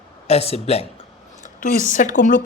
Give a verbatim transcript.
ऐसे ब्लैंक। तो इस सेट को हम लोग